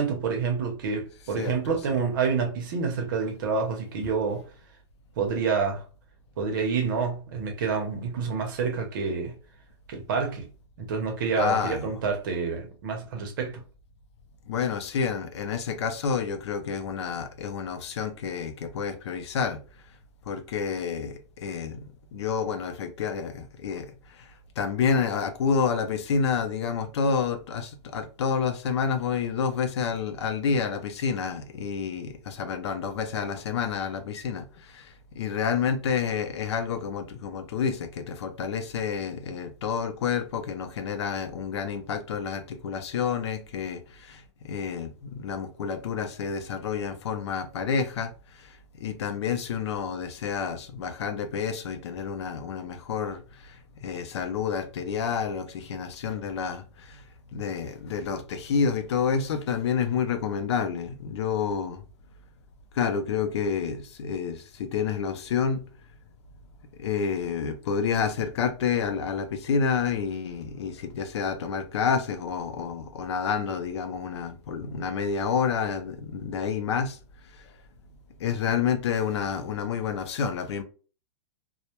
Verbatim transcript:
Por ejemplo, que por sí, ejemplo sí. tengo, hay una piscina cerca de mi trabajo, así que yo podría, podría ir, ¿no? Eh, Me queda un- incluso más cerca que, que el parque. Entonces no quería, quería Claro. preguntarte más al respecto. Bueno, sí, en, en ese caso yo creo que es una, es una opción que, que puedes priorizar, porque eh, yo, bueno, efectivamente, también acudo a la piscina, digamos, todo, a- a- todas las semanas voy dos veces al, al día a la piscina, y, o sea, perdón, dos veces a la semana a la piscina. Y realmente es algo como, tú- como tú dices, que te fortalece eh, todo el cuerpo, que nos genera un gran impacto en las articulaciones, que eh, la musculatura se desarrolla en forma pareja, y también si uno desea bajar de peso y tener una, una mejor eh, salud arterial, oxigenación de, la, de, de los tejidos y todo eso, también es muy recomendable. Yo, claro, creo que eh, si tienes la opción, eh, podrías acercarte a la, a la piscina, y, y si ya sea a tomar clases o, o- o nadando, digamos, una, por una media hora, de ahí más, es realmente una, una muy buena opción. La prim-